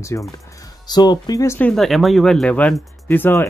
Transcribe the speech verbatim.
consumed. So previously in the M I U L eleven, these are